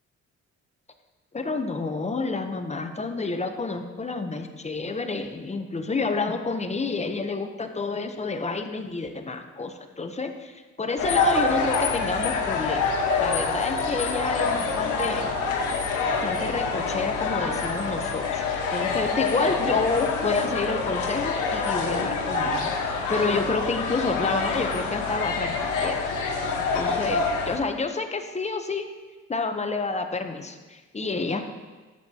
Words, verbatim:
Pero no, la mamá, hasta donde yo la conozco, la mamá es chévere. Incluso yo he hablado con ella y a ella le gusta todo eso de bailes y de demás cosas. Entonces, por ese lado yo no creo que tengamos problemas. La verdad es que ella es bastante, bastante recochera, como decimos nosotros. Entonces, igual yo voy a seguir el consejo y voy a hablar con ella. Pero yo creo que incluso la mamá, yo creo que hasta va a renunciar. Entonces, o sea, yo sé que sí o sí la mamá le va a dar permiso. Y ella